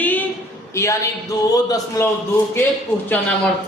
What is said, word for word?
यानी दो दशमलव दो के क्वेश्चन नंबर